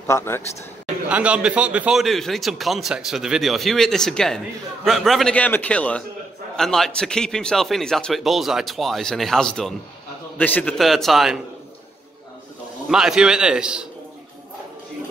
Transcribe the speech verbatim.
Pat next. Hang on, before before we do this, we need some context for the video. If you hit this again, we're, we're having a game of killer, and like to keep himself in, he's had to hit bullseye twice, and he has done. This is the third time. Matt, if you hit this.